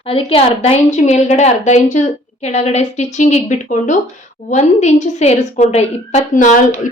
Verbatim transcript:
ಅದಕ್ಕೆ ಅರ್ಧ ಇಂಚ್ ಮೇಲ್ಗಡೆ ಅರ್ಧ ಇಂಚು ಕೆಳಗಡೆ ಸ್ಟಿಚಿಂಗಿಗೆ ಬಿಟ್ಕೊಂಡು ಒಂದು ಇಂಚು ಸೇರಿಸ್ಕೊಂಡ್ರೆ ಇಪ್ಪತ್ನಾಲ್